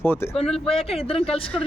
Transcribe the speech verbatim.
పోతే కొనులు పోయాక ఇద్దరం కలిసి కూడా